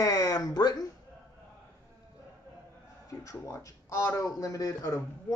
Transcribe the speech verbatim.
And Britain. Future Watch Auto Limited out of one.